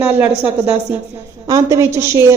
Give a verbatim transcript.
ਨਾਲ ਲੜ ਸਕਦਾ ਸੀ। ਅੰਤ ਵਿੱਚ ਸ਼ੇਰ